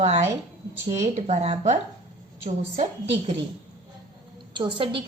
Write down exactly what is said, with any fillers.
Y Z बराबर चौसठ degree. चौसठ डिग्री